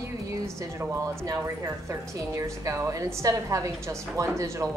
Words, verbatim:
You use digital wallets. Now we're here thirteen years ago, and instead of having just one digital